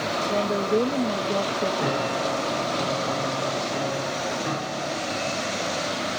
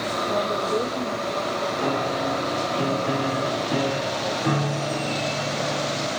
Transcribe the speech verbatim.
Cuando ordenen mayor